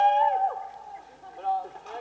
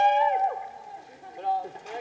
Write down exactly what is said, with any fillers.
(no speech)